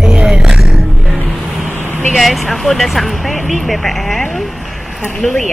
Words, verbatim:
Iya. Nih guys, aku udah sampai di B P N. Ntar dulu ya.